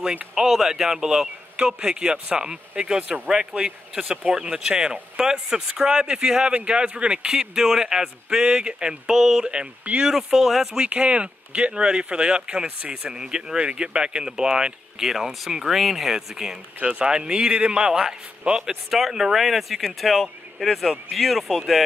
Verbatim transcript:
link all that down below. Go pick you up something. It goes directly to supporting the channel. But subscribe if you haven't, guys. We're gonna keep doing it as big and bold and beautiful as we can. Getting ready for the upcoming season and getting ready to get back in the blind. Get on some greenheads again because I need it in my life. Well, it's starting to rain, as you can tell. It is a beautiful day.